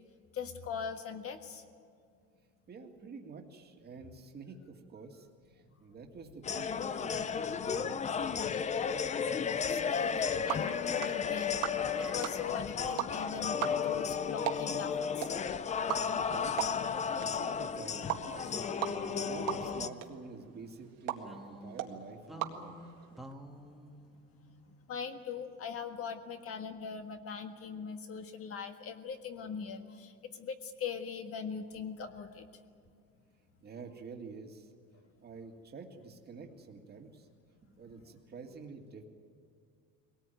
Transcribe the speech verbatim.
Just calls and texts? Yeah, pretty much. And Snake, of course. That was the peak of friendship. Snake, I remember the beep. It was so addictive, and then those floppy graphics. Exactly. And now the smartphone is basically my entire life in one. Mine too. I have got my calendar, my banking, my social life, everything on here. It's a bit scary when you think about it. Yeah, it really is. I try to disconnect sometimes, but it's surprisingly difficult.